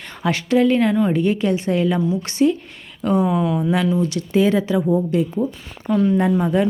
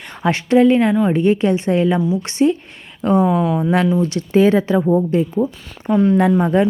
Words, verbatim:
ಅಷ್ಟರಲ್ಲಿ ನಾನು ಅಡುಗೆ ಕೆಲಸ ಎಲ್ಲ ಮುಗಿಸಿ ನಾನು ಜ ತೇರ ಹತ್ರ ಹೋಗಬೇಕು. ನನ್ನ ಮಗ